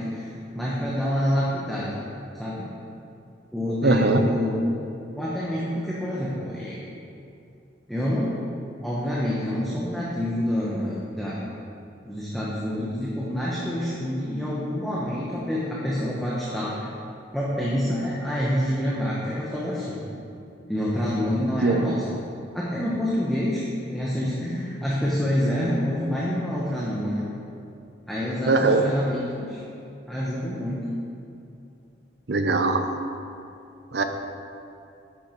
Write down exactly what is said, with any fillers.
mais pra dar uma lapidada, sabe? O, Aham. o, ou até mesmo porque, por exemplo, é, eu não, obviamente, eu não sou um nativo da, da, dos Estados Unidos e por mais que eu estude, em algum momento a, pe- a pessoa pode estar propensa, né, a erros de gramática e ortografia. E outra língua que não é a Sim. nossa. Até no português, tem essas, as pessoas erram muito mais em uma outra língua, né? Aí usar essas Aham. ferramentas ajuda muito. Legal. É,